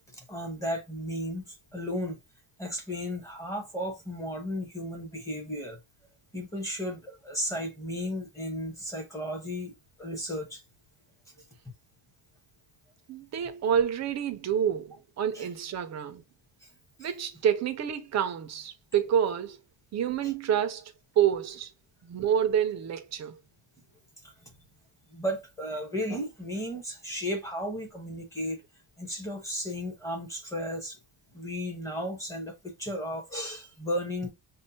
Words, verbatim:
On that memes alone explain half of modern human behavior. People should cite memes in psychology research. They already do on Instagram, which technically counts because human trust posts more than lecture. But uh, really, memes shape how we communicate. Instead of saying I'm stressed, we now send a picture of burning